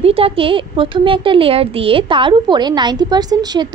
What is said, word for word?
গ্রেভিটাকে প্রথমে একটা লেয়ার দিয়ে তার উপরে নাইনটি পার্সেন্ট সেদ্ধ